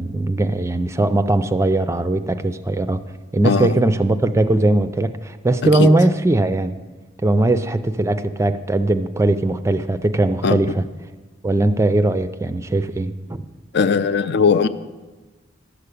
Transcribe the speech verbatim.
جا- يعني سواء مطعم صغير، عربية أكل صغيرة، الناس كده اه كده مش هتبطل تاكل زي ما قلت لك، بس تبقى اكيد. مميز فيها يعني. تبقى مميز في حتة الأكل بتاعك، بتقدم كواليتي مختلفة، فكرة اه مختلفة. ولا أنت إيه رأيك؟ يعني شايف إيه؟ آه، هو